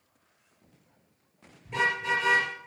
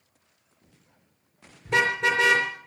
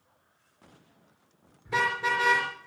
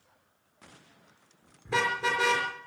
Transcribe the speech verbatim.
(no speech)